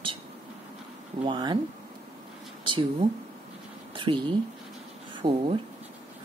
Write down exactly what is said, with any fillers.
One, two, three, four,